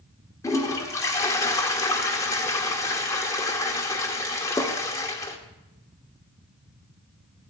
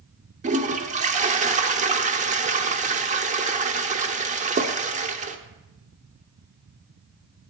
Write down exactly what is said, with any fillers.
(no speech)